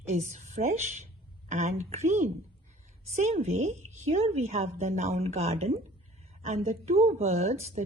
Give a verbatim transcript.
is fresh and green. Same way, here we have the noun garden and the two words, the